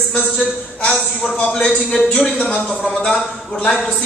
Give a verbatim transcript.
Masjid, as you were populating it during the month of Ramadan, would like to see